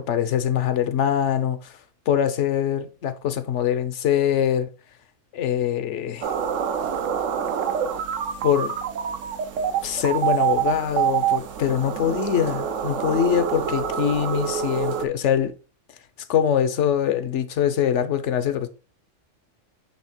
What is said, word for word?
parecerse más al hermano, por hacer las cosas como deben ser, eh, por ser un buen abogado, por- pero no podía, no podía porque Jimmy siempre, o sea, él- es como eso, el dicho ese del árbol que nace